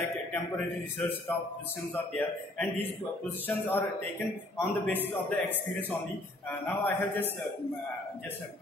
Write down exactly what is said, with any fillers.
like temporary research staff positions are there, and these positions are taken on the basis of the experience only. Uh, now I have just uh, just. Uh,